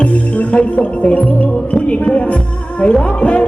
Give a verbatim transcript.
ใครส่งเสียงผู้หญิงเลยใครร้องเพลง